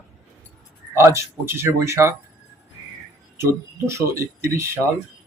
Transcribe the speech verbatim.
আজ পঁচিশে বৈশাখ চোদ্দোশো একত্রিশ সাল।